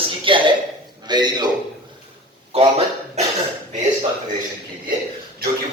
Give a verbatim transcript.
इसकी क्या है, very low common base configuration के लिए, जो कि